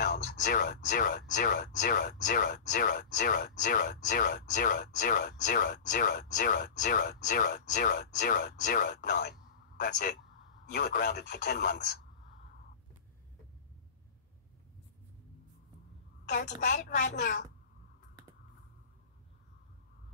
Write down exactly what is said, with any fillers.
pounds zero zero zero zero zero zero zero zero zero zero zero zero zero zero zero zero zero zero zero nine. That's it. You are grounded for ten months. Go to bed right now.